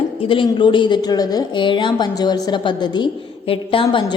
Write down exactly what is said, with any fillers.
ഇതിൽ ഇൻക്ലൂഡ് ചെയ്തിട്ടുള്ളത് ഏഴാം പഞ്ചവത്സര പദ്ധതി, എട്ടാം പഞ്ച